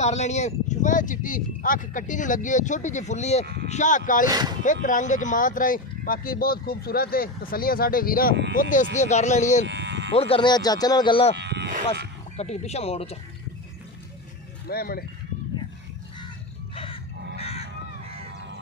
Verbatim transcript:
कर लेनी है शुभा चिट्टी अख कट्टी नहीं लगी है छोटी जी फुली है शाह काली एक रंग च मात रहे बाकी बहुत खूबसूरत है तसलियां साढ़े वीर खुद इस दियां कर लेनी है हुण करने चाचा नाल गल्लां बस कट्टी पिछे मोड़ च मैं मने